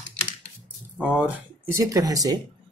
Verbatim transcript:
और इसी तरह से